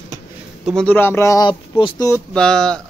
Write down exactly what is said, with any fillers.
তো বন্ধুরা আমরা প্রস্তুত বা